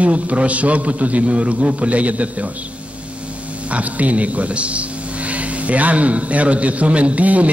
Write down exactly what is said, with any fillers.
του προσώπου του Δημιουργού που λέγεται Θεός. Αυτή είναι η κόλαση. Εάν ερωτηθούμε τι είναι